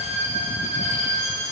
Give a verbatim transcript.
(no speech)